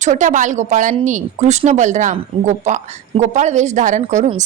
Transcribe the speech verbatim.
छोट्या बालगोपाळांनी कृष्ण बलराम गोपा गोपाळ वेश धारण करून